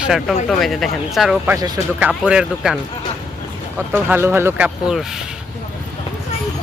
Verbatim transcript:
টমটমে যে দেখেন চারপাশে শুধু কাপড়ের দোকান, কত ভালো ভালো কাপড়।